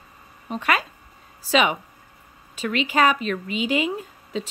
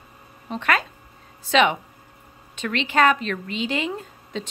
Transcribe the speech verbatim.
Okay, so to recap, you're reading